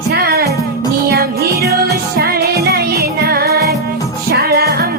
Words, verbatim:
छान नियम हिरो शाळेला येणार. शाळा